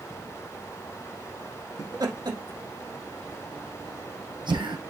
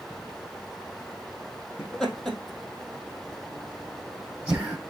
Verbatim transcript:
(no speech)